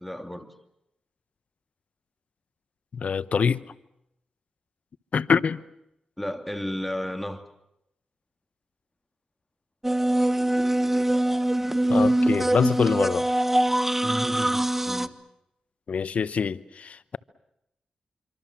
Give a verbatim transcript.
لا برضه. آه، الطريق. لا، النهر. اوكي بس كل مرة. ماشي يا سيدي.